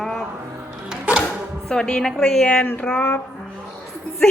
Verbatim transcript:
สวัสดีนักเรียนรอบ